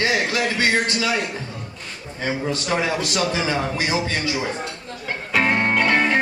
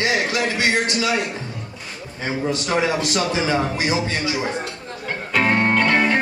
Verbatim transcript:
Yeah, glad to be here tonight. And we're going to start out with something uh, we hope you enjoy.